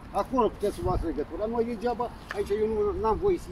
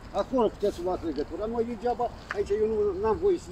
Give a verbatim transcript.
Acolo puteți să luați legătura, noi degeaba, aici eu nu am voie să